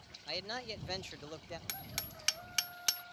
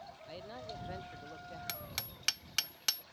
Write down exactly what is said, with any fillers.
I had not yet ventured to look down.